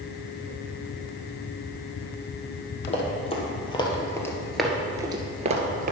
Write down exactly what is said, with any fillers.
(no speech)